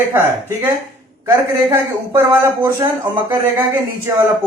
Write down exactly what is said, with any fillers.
रेखा है, ठीक है। कर्क रेखा के ऊपर वाला पोर्शन और मकर रेखा के नीचे वाला